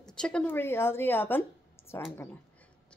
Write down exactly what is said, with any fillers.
the chicken already out of the oven, so I'm gonna